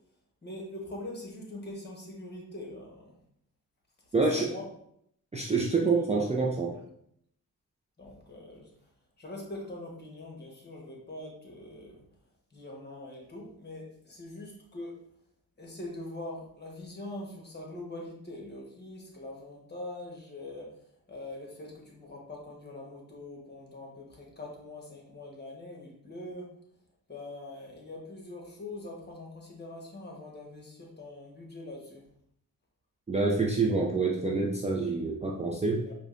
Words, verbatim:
Mais le problème, c'est juste une question de sécurité, là. Ouais, je, Sincèrement, je, je te comprends, je te comprends. donc, euh, je respecte ton opinion, bien sûr, je vais pas te dire non et tout, mais c'est juste que essaie de voir la vision sur sa globalité, le risque, l'avantage, euh, euh, le fait que tu pourras pas conduire la moto pendant à peu près quatre mois, cinq mois de l'année où il pleut. Ben, il y a plusieurs choses à prendre en considération avant d'investir ton budget là-dessus. Ben, effectivement, pour être honnête, ça, j'y ai pas pensé.